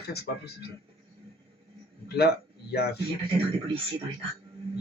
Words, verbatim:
C'est pas possible ça. Donc là, il y a... Il n'y a peut-être des policiers dans les parcs.